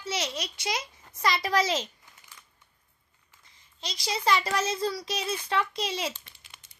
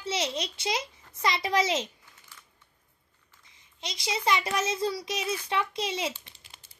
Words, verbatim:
एकशे साठ वाले एकशे साठ वाले झुमके रिस्टॉक केलेत.